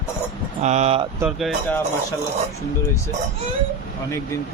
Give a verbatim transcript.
তরকারিটা মাশাআল্লাহ খুব সুন্দর হয়েছে। অনেক দিন